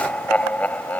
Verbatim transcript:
Ha ha ha.